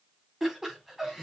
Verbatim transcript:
(no speech)